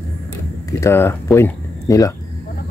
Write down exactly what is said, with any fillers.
kita poin. Inilah